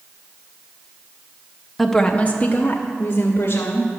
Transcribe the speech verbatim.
A brat must be got, resumed Brujon.